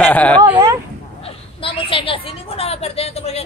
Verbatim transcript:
No, ¿ves? No, muchachos, sin ninguna va a perder.